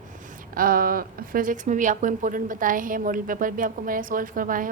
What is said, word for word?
physics में भी आपको इम्पोर्टेंट बताए हैं, मॉडल पेपर भी आपको मैंने सॉल्व करवाए हैं